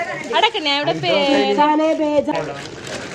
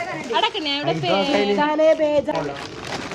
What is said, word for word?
അടക്കണേ അവിടെ